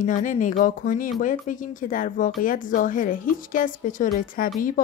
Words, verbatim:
بینانه نگاه کنیم باید بگیم که در واقعیت ظاهره هیچ کس به طور طبیعی با